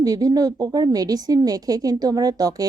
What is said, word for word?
বিভিন্ন প্রকার মেডিসিন মেখে কিন্তু আমরা ত্বকে